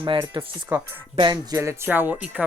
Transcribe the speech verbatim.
to wszystko będzie leciało i